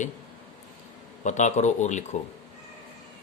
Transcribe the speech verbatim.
पता करो और लिखो।